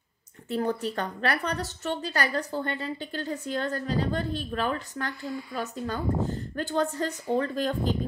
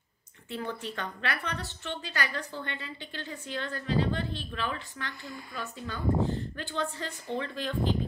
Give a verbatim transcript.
Timothy ka. Grandfather stroked the tiger's forehead and tickled his ears, and whenever he growled, smacked him across the mouth, which was his old way of keeping